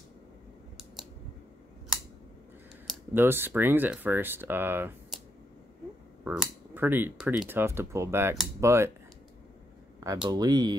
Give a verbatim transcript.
Those springs at first uh, were pretty pretty tough to pull back, but I believe